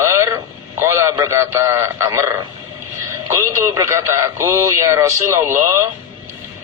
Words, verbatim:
Qala berkata Amr, Qultu berkata aku, ya Rasulullah,